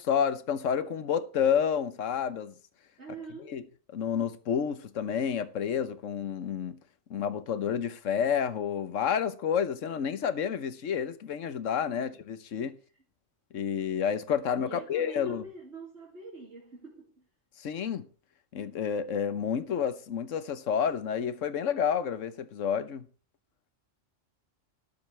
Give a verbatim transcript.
suspensório, suspensório com botão, sabe? As- Aham. aqui no- nos pulsos também é preso com um- uma abotoadora de ferro, várias coisas, assim, eu nem sabia me vestir, eles que vêm ajudar, né, te vestir. E aí eles cortaram meu Eu também não, cabelo. me, não saberia. Sim, e, é, é, muito, as- muitos acessórios, né? E foi bem legal, gravei esse episódio.